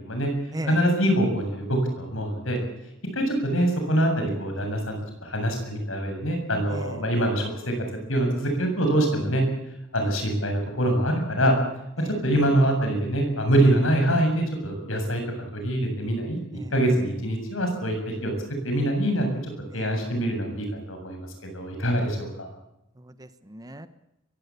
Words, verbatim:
もね、ええ。必ずいい方向には動くと思うので、一回ちょっとね、そこのあたりこう旦那さんとちょっと話してみた上でね、あの、ええ。ま、今の食生活っていうのを続けるとどうしてもね、あの、心配なところもあるから、ま、ちょっと今のあたりでね、ま、無理のない範囲でちょっと野菜とか取り入れてみない？いっかげつにいちにちはそういった日を作ってみない？なんてちょっと提案してみるのもいいかと思いますけど、いかがでしょうか？そうですね。